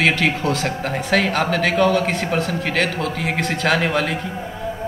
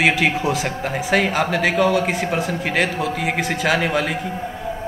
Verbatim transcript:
ये ठीक हो सकता है। सही, आपने देखा होगा किसी पर्सन की डेथ होती है किसी चाहने वाले की,